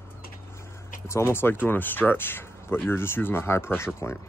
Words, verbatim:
It's almost like doing a stretch, but you're just using a high pressure point.